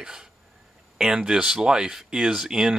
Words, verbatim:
And this life is in